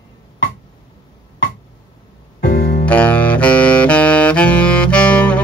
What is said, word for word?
(no speech)